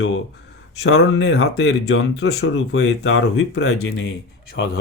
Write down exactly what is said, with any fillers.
শরণ্যের হাতের যন্ত্রস্বরূপ হয়ে তার অভিপ্রায় জেনে সধ